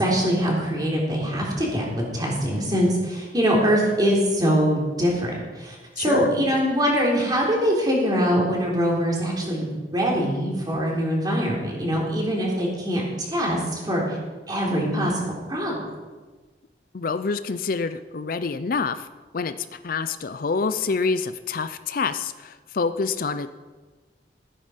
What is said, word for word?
especially how creative they have to get with testing since, you know, Earth is so different. So, you know, I'm wondering, how do they figure out when a rover is actually ready for a new environment, you know, even if they can't test for every possible problem? Rovers considered ready enough when it's passed a whole series of tough tests focused on